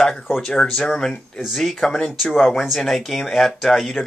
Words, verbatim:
Packer coach Eric Zimmerman. Z coming into a Wednesday night game at uh, U W